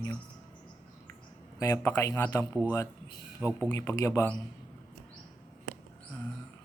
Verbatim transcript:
nyo. Kaya pakaingatan po at huwag pong ipagyabang. Uh,